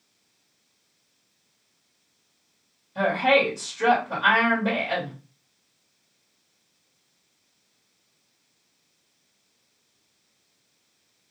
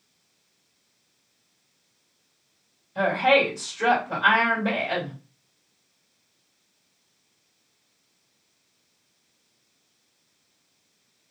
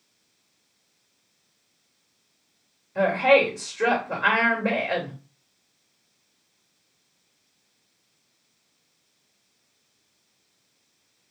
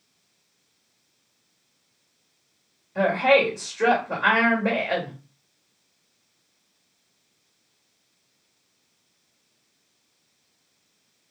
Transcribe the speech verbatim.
Her head struck the iron bed.